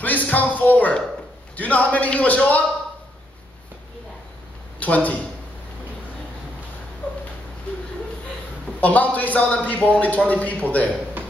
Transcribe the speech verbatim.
Please come forward. Do you know how many he will show up? twenty. Among three thousand people, only twenty people there.